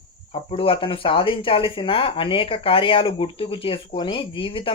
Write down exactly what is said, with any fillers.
అప్పుడు అతను సాధించాల్సిన అనేక కార్యాలు గుర్తుకు చేసుకొని జీవితం